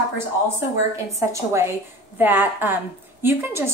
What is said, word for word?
Toppers also work in such a way that um, you can just